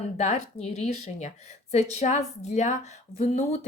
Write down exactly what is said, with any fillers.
стандартні рішення. Це час для внутрішнього